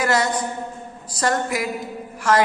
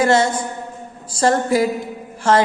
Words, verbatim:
whereas sulfate